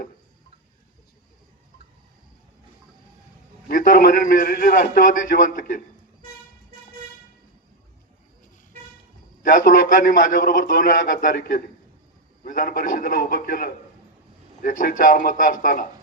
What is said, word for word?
मी तर म्हणेन मेरीने राष्ट्रवादी जिवंत केली. त्याच लोकांनी माझ्याबरोबर दोन वेळा गद्दारी केली. विधान परिषदेला उभं केलं एकशे चार मतं असताना.